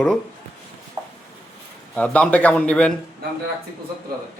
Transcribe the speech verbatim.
গরু দামটা কেমন নেবেন? দামটা রাখছি পঁচাত্তর হাজার টাকা।